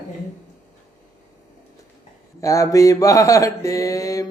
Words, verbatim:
Happy birthday